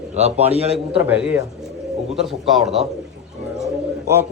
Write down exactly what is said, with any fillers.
ਪਾਣੀ ਵਾਲੇ ਕਬੂਤਰ ਬਹਿ ਗਏ ਆ, ਕਬੂਤਰ ਸੁੱਕਾ ਉੜਦਾ।